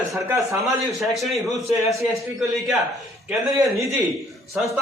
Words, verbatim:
सरकार सामाजिक शैक्षणिक रूप से एस सी एस टी के लिए क्या केंद्रीय निजी संस्था